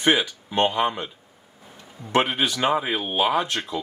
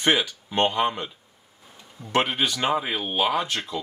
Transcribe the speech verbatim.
fit Muhammad. But it is not a logical